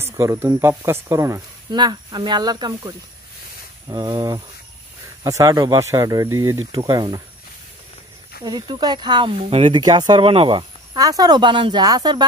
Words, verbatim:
করো তুমি পাপ কাজ করো না? না, আমি আল্লাহর কাম করি। আচ্ছা আডো বাসা আডো এডি এডি টুকায়ও না, এডি টুকায় খাও। মানে এদিকে আচার বানাবা? আচারও বানান যা, আচার